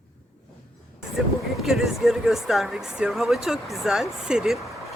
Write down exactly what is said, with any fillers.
Size bugünkü rüzgarı göstermek istiyorum. Hava çok güzel, serin.